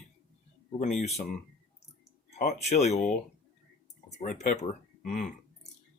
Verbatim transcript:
we're going to use some hot chili oil with red pepper. Mmm.